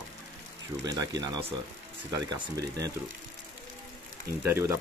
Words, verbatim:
Chovendo aqui na nossa cidade Cacimba de Dentro, interior da